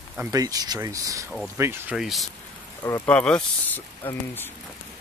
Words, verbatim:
and beech trees, or the beech trees are above us, and